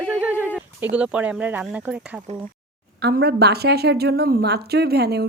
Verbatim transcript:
এগুলো পরে আমরা রান্না করে খাবো। আমরা বাসায় আসার জন্য মাত্রই ভ্যানে